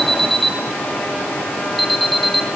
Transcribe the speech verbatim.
(no speech)